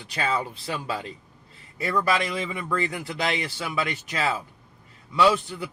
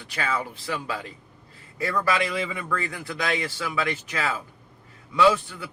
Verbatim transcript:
a child of somebody. Everybody living and breathing today is somebody's child. Most of the